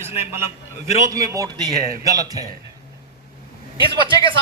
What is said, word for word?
इसने मतलब विरोध में वोट दी है, गलत है। इस बच्चे के साथ